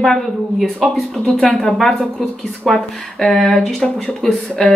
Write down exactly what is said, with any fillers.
Bardzo długi jest opis producenta, bardzo krótki skład. Gdzieś tam po środku jest